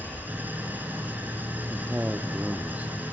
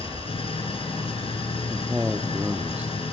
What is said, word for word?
Papa was relentless.